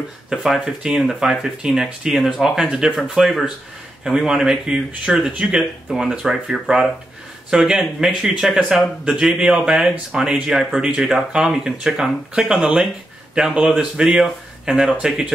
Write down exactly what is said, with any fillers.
the five fifteen and the five fifteen X T, and there's all kinds of different flavors, and we want to make you sure that you get the one that's right for your product. So again, make sure you check us out, the J B L bags, on A G I Pro D J dot com. You can check on, click on the link down below this video, and that'll take you to